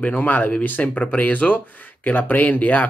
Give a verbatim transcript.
bene o male avevi sempre preso, che la prendi a